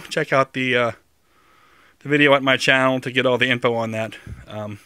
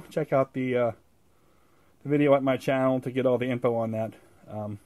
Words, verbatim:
check out the uh, the video at my channel to get all the info on that. Um,